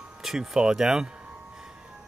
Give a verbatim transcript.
too far down.